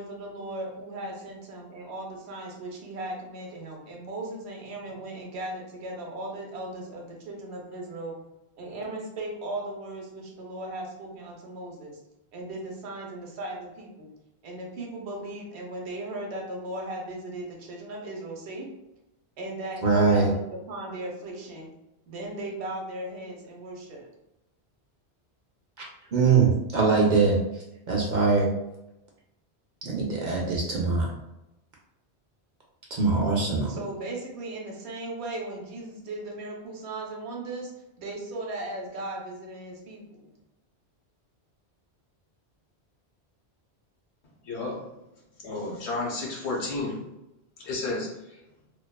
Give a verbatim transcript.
of the Lord who had sent him, and all the signs which he had commanded him. And Moses and Aaron went and gathered together all the elders of the children of Israel. And Aaron spake all the words which the Lord had spoken unto Moses, and did the signs in the sight of the people. And the people believed, and when they heard that the Lord had visited the children of Israel, see, and that he right. had looked upon their affliction, then they bowed their heads and worshipped. Mm, I like that. That's fire. I need to add this to my to my arsenal. So basically, in the same way, when Jesus did the miracle signs and wonders, they saw that as God visiting his people. Yup. Oh, John six fourteen. It says,